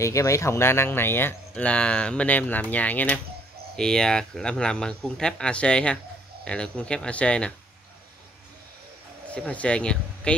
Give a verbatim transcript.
Thì cái bẫy thòng đa năng này á là bên em làm nhà nghe nè, thì làm làm bằng khuôn thép a xê ha. Đây là khuôn thép a xê nè, thép a xê nha. Cái